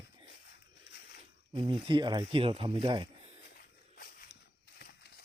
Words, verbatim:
ไม่มีที่อะไรที่เราทำไม่ได้